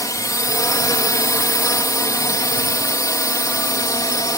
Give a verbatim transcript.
(no speech)